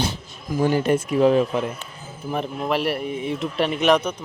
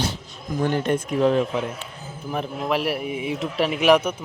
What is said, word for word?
Monetize কিভাবে করে তোমার মোবাইলে ইউটিউবটা নিকলা হতো।